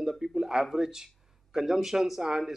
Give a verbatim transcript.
the people average consumptions and